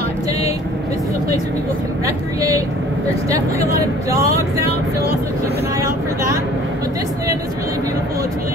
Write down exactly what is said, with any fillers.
Hot day. This is a place where people can recreate. There's definitely a lot of dogs out, so also keep an eye out for that. But this land is really beautiful. It's really